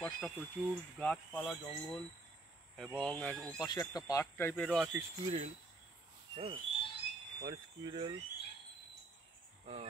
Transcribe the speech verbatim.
পাশটা প্রচুর গাছপালা জঙ্গল এবং ওপাশে একটা পার্ক টাইপেরও আছে, স্কুইরেল, হ্যাঁ মানে স্কুইরেল